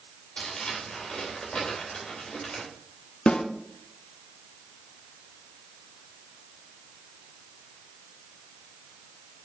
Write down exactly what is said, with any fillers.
(no speech)